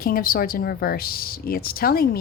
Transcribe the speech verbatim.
King of Swords in reverse. It's telling me